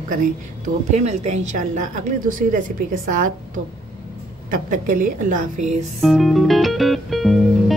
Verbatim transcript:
करें। तो फिर मिलते हैं इंशाल्लाह अगली दूसरी रेसिपी के साथ। तो तब तक के लिए अल्लाह हाफिज़।